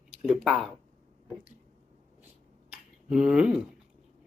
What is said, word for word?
หรือเปล่าอืม